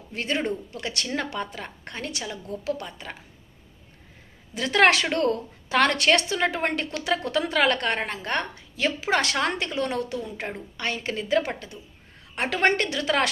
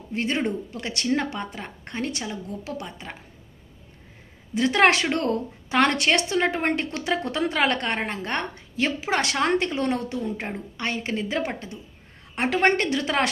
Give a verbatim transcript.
విదురుడు ఒక చిన్న పాత్ర, కానీ చాలా గొప్ప పాత్ర. ధృతరాష్ట్రుడు తాను చేస్తున్నటువంటి కుట్ర కుతంత్రాల కారణంగా ఎప్పుడు అశాంతికి లోనవుతూ ఉంటాడు. ఆయనకి నిద్ర పట్టదు. అటువంటి ధృతరాష్ట్రుడు